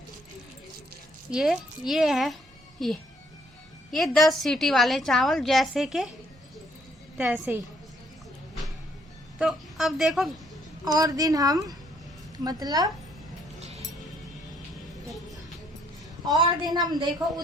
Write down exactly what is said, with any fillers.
ये ये है ये ये दस सीटी वाले चावल, जैसे के तैसे ही। तो अब देखो और दिन हम मतलब और दिन हम देखो